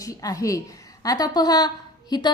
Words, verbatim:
आहे. आता पहा इथं